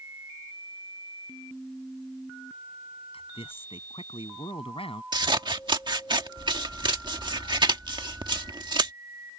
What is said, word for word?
At this, they quickly whirled around.